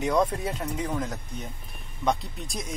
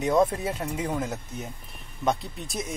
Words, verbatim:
और फिर ये ठंडी होने लगती है। बाकी पीछे